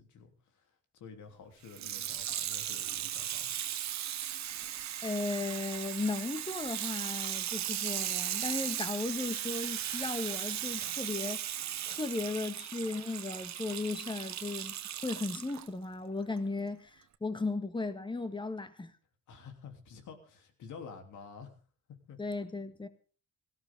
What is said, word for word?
这种做一点好事的这种想法，你会有这种想法吗？呃，能做的话就去做呗。但是假如就是说要我就特别特别的去那个做这个事儿，就是会很辛苦的话，我感觉我可能不会吧，因为我比较懒。比较比较懒吗？对对对。